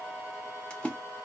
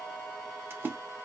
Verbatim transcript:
(no speech)